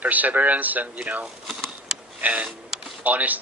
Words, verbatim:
perseverance and, you know, and honesty.